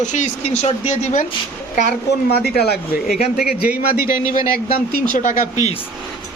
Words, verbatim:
অবশ্যই স্ক্রিনশট দিয়ে দিবেন কার কোন মাদিটা লাগবে। এখান থেকে যেই মাদিটাই নেবেন একদম তিনশো টাকা পিস।